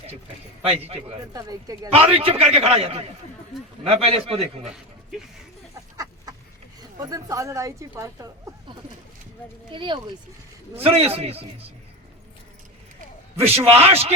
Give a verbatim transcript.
चुप करके भाई जी चुप कर पादरी चुप करके खड़ा जा तू मैं पहले इसको देखूंगा वो दिन साथ लड़ाई थी फर्स्ट के लिए हो गई थी सुनिए सुनिए सुनिए विश्वास